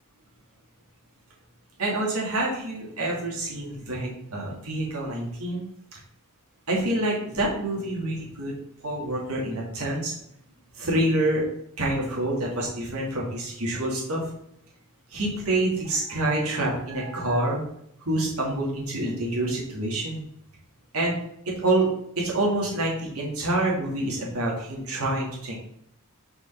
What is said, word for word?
And also, have you ever seen Vehic- uh, Vehicle nineteen? I feel like that movie really put Paul Walker in a tense, thriller kind of role that was different from his usual stuff. He played this guy trapped in a car who stumbled into a dangerous situation, and it all it's almost like the entire movie is about him trying to think.